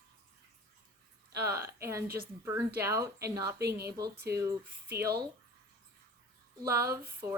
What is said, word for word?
uh, and just burnt out and not being able to feel love for